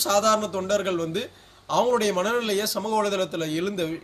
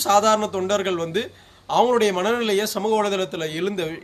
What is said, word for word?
சாதாரண தொண்டர்கள் வந்து அவங்களுடைய மனநிலையை சமூக வலைதளத்தில் எழுந்த